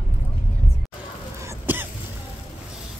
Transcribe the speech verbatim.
(no speech)